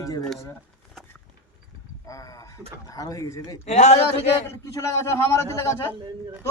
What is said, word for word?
যে বেশ আহ ভালো হয়ে গেছে রে। এ কিছু লাগা আছে আমারে দিলে আছে।